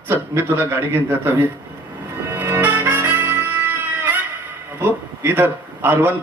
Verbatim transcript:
चल मी तुला गाडी घेऊन देत हवी. इधर आर वन